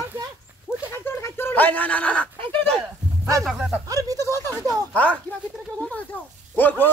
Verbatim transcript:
नाही नाही नाही. अरे मी तर जोलता होतो. हा किंवा किती जोलता होतो. कोण कोण